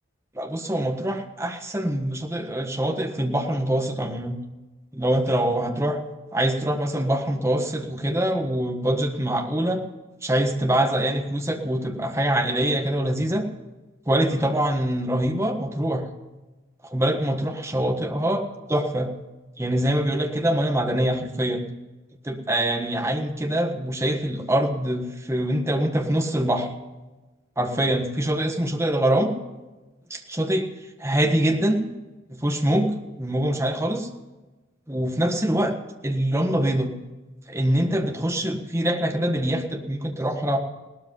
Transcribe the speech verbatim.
لا بص، هو مطروح احسن شاطئ شواطئ في البحر المتوسط عموما. لو انت لو هتروح، عايز تروح مثلا بحر متوسط وكده وبادجت معقولة، مش عايز تبعزق يعني فلوسك وتبقى حاجة عائلية كده ولذيذة، كواليتي طبعا رهيبة، مطروح. خد بالك مطروح شواطئها تحفة، يعني زي ما بيقولك كده مياه معدنية حرفيا. تبقى يعني عايم كده وشايف الأرض في وانت وانت في نص البحر. حرفيا في شاطئ اسمه شاطئ الغرام، شاطئ هادي جدا، مفيهوش موج، الموجة مش عالية خالص، وفي نفس الوقت الرملة بيضة. ان انت بتخش في رحلة كده باليخت ممكن تروحها